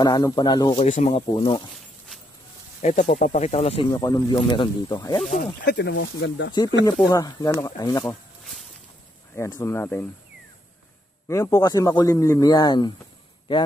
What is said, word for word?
Panalong panalo ko kayo sa mga puno. Ito po, papakita ko lang sa inyo kung anong view meron dito. Ayan po. Ito naman ang ganda. Sipin nyo po ha. Gano, ay nako. Ayan, zoom natin. Ngayon po kasi makulimlim yan.